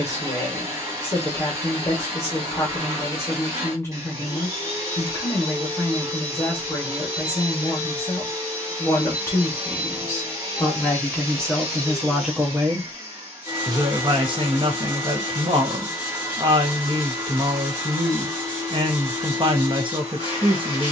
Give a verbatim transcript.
"This way," said the captain, dexterously pocketing notes of each change in her humour, and cunningly refraining from exasperating it by saying more himself. "One of two things," thought Maggie to himself in his logical way. "Observe I say nothing about tomorrow. I leave tomorrow to you, and confine myself exclusively